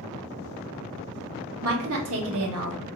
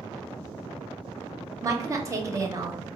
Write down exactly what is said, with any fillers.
Why could not take it in all?